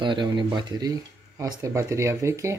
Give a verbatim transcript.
Are unei baterii. Asta e bateria veche.